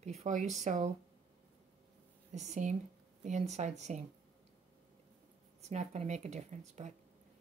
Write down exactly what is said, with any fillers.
before you sew the seam, the inside seam. It's not going to make a difference, but